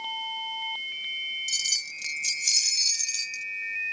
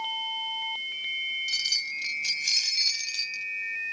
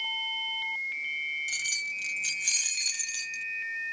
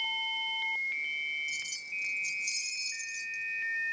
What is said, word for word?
(no speech)